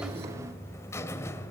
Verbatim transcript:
(no speech)